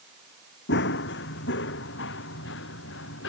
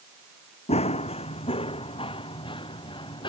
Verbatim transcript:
(no speech)